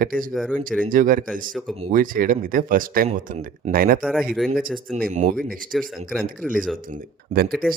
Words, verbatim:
వెంకటేష్ గారు అండ్ చిరంజీవి గారు కలిసి ఒక మూవీ చేయడం ఇదే ఫస్ట్ టైం అవుతుంది. నయనతార హీరోయిన్ గా చేస్తున్న ఈ మూవీ నెక్స్ట్ ఇయర్ సంక్రాంతికి రిలీజ్ అవుతుంది. వెంకటేష్